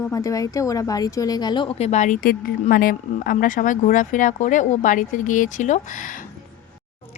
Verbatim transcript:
আমাদের বাড়িতে, ওরা বাড়ি চলে গেল। ওকে বাড়িতে মানে আমরা সবাই ঘোরাফেরা করে ও বাড়িতে গিয়েছিল।